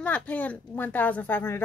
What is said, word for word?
I'm not paying one thousand five hundred dollars